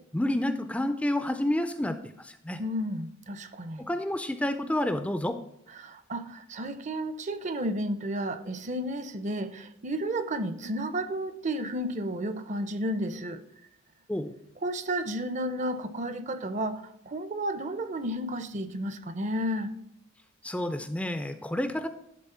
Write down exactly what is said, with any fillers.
無理なく関係を始めやすくなっていますよね。うん、確かに。他にも知りたいことがあればどうぞ。あ、最近地域のイベントや エスエヌエス で緩やかにつながるっていう雰囲気をよく感じるんです。おう。こうした柔軟な関わり方は今後はどんな風に変化していきますかね。そうですね。これから